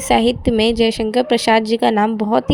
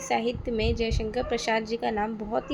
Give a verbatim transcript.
साहित्य में जयशंकर प्रसाद जी का नाम बहुत ही